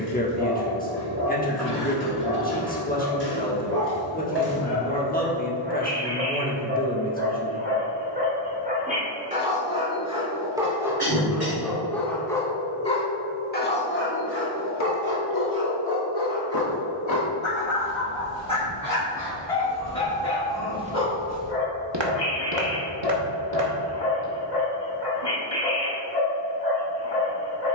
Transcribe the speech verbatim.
care Beatrix, entered from the river, her cheeks flushing with welcome, looking even more lovely and fresh than in the morning her billow-maids usually.